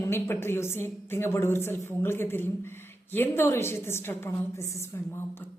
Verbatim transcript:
உன்னை பற்றி யோசி திங்க் அபவுட் யுவர் செல்ஃப். உங்களுக்கே தெரியும், எந்த ஒரு விஷயத்தை ஸ்டார்ட் பண்ணாலும் திஸ் இஸ் மை மாம்.